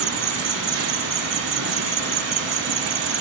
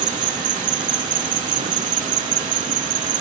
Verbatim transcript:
(no speech)